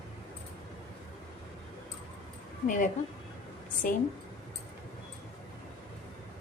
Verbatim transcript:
मी बघा सेम